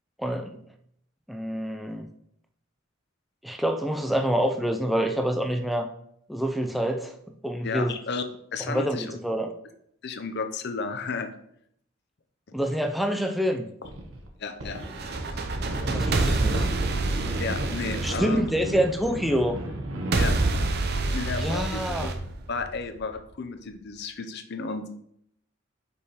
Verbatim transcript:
Und, hm, ich glaube, du musst es einfach mal auflösen, weil ich habe jetzt auch nicht mehr so viel Zeit, um hier Ja, äh, es auch weiter handelt sich mich zu um fördern. sich um Godzilla. Und das ist 'n japanischer Film. Ja, ja. Das wusste ich nicht. Ja, ne, also Stimmt, der ist ja in Tokio. Ja. Ja. War ey, war cool mit dir dieses Spiel zu spielen und